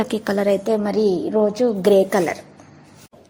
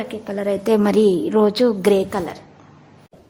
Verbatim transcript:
Colour అయితే మరి రోజు గ్రే కలర్.